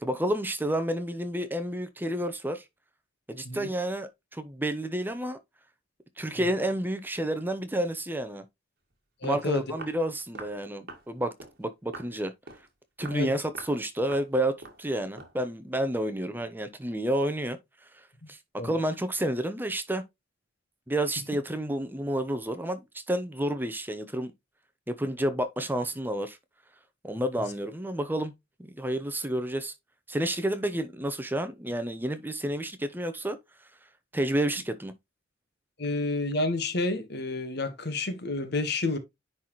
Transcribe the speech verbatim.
Bakalım işte ben benim bildiğim bir en büyük Televerse var. Ya Hı cidden hı. yani çok belli değil ama Türkiye'nin Evet. en büyük şeylerinden bir tanesi yani. Evet, evet. Markalarından biri aslında yani. Baktık bak bakınca. Tüm dünya Evet. sattı sonuçta ve bayağı tuttu yani. Ben ben de oynuyorum. Yani tüm dünya oynuyor. Bakalım, Evet. ben çok sevinirim de işte biraz işte yatırım bul- bulmaları da zor ama cidden zor bir iş yani yatırım yapınca batma şansın da var. Onları da Haklısın. anlıyorum da bakalım, hayırlısı, göreceğiz. Senin şirketin peki nasıl şu an? Yani yeni bir senevi şirket mi yoksa tecrübeli bir şirket mi? Ee, yani şey e, yaklaşık e, beş yıllık